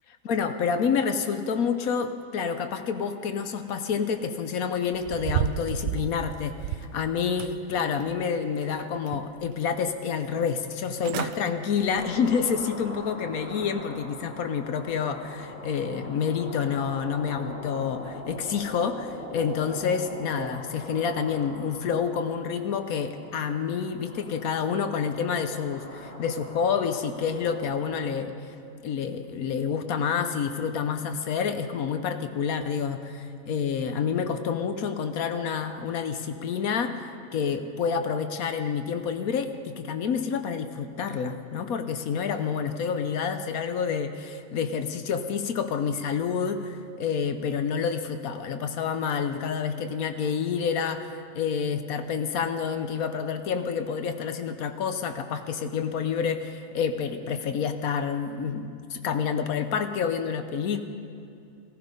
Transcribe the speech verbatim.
Bueno, pero a mí me resultó mucho, claro, capaz que vos que no sos paciente te funciona muy bien esto de autodisciplinarte. A mí, claro, a mí me, me da como el pilates eh, al revés. Yo soy más tranquila y necesito un poco que me guíen porque quizás por mi propio eh, mérito no, no me auto exijo. Entonces, nada, se genera también un flow, como un ritmo que a mí, viste que cada uno con el tema de sus, de sus hobbies y qué es lo que a uno le, le, le gusta más y disfruta más hacer, es como muy particular, digo. Eh, a mí me costó mucho encontrar una, una disciplina que pueda aprovechar en mi tiempo libre y que también me sirva para disfrutarla, ¿no? Porque si no era como, bueno, estoy obligada a hacer algo de, de ejercicio físico por mi salud, eh, pero no lo disfrutaba, lo pasaba mal. Cada vez que tenía que ir era eh, estar pensando en que iba a perder tiempo y que podría estar haciendo otra cosa, capaz que ese tiempo libre eh, prefería estar caminando por el parque o viendo una película.